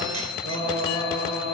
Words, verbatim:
(no speech)